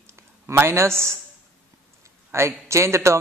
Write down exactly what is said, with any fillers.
minus, I change the term